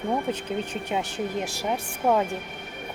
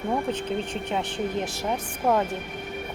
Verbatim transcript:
Кнопочки, відчуття, що є шерсть в складі.